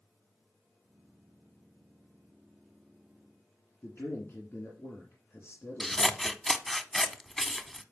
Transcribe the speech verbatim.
The drink had been at work as steadily as it